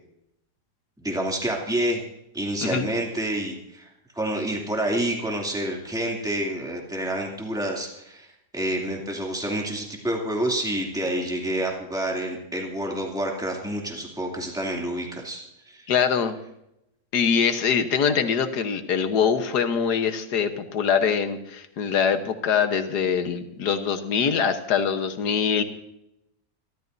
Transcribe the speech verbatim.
digamos que a pie Ujú. inicialmente y cono- ir por ahí, conocer gente, eh, tener aventuras. Eh, me empezó a gustar mucho ese tipo de juegos y de ahí llegué a jugar el, el World of Warcraft mucho, supongo que ese también lo ubicas. Claro. Y es, eh, tengo entendido que el, el WoW fue muy este, popular en, en la época desde el- los dos mil hasta los dos mil.